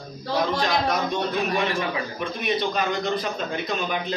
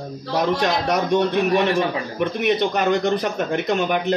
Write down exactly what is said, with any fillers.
दारूच्या दारू दोन तीन गोणे बरं तुम्ही याच्यावर कारवाई करू शकता का? रिकामा बाटल्या